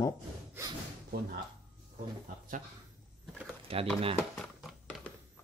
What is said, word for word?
mốt phun hợp phun hợp sắc Gardena